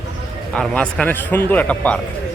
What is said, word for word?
আর মাঝখানে সুন্দর একটা পার্ক।